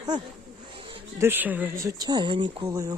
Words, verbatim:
Дешеве взуття, я ніколи його